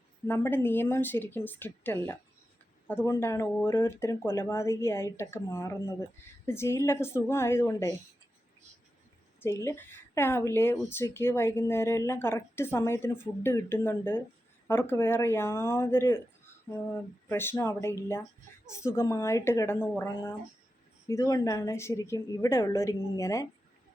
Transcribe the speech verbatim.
നമ്മുടെ നിയമം ശരിക്കും സ്ട്രിക്റ്റ് അല്ല. അതുകൊണ്ടാണ് ഓരോരുത്തരും കൊലപാതകിയായിട്ടൊക്കെ മാറുന്നത്. ഇപ്പോൾ ജയിലിലൊക്കെ സുഖമായതുകൊണ്ടേ, ജയിലിൽ രാവിലെ ഉച്ചയ്ക്ക് വൈകുന്നേരം എല്ലാം കറക്റ്റ് സമയത്തിന് ഫുഡ് കിട്ടുന്നുണ്ട്. അവർക്ക് വേറെ യാതൊരു പ്രശ്നവും അവിടെ ഇല്ല. സുഖമായിട്ട് കിടന്ന് ഉറങ്ങാം. ഇതുകൊണ്ടാണ് ശരിക്കും ഇവിടെ ഉള്ളവരിങ്ങനെ